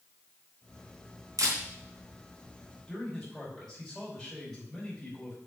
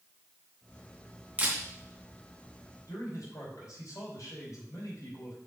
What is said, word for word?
During his progress, he saw the shades of many people of